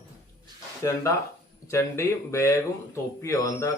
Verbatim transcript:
ചെണ്ട ചെണ്ടയും ബാഗും തൊപ്പിയോ എന്താ